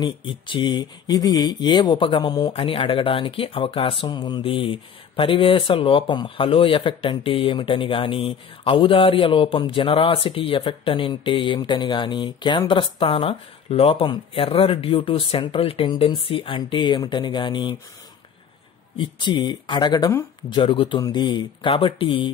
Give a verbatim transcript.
ఇచ్చి ఇది ఏ ఉపగమము అని అడగడానికి అవకాశం ఉంది. పరివేశ లోపం హలో ఎఫెక్ట్ అంటే ఏమిటని గాని, ఔదార్య లోపం జనరాసిటీ ఎఫెక్ట్ అని అంటే ఏమిటని గాని, కేంద్రస్థాన లోపం error due to central tendency అంటే ఏమిటని గాని ఇచ్చి అడగడం జరుగుతుంది. కాబట్టి